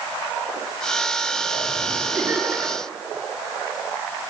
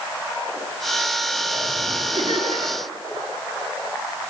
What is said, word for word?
(no speech)